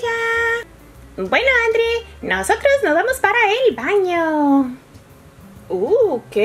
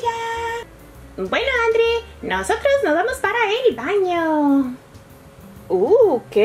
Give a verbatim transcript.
Bueno, Andre, nosotros nos vamos para el baño. Uh, ¿qué?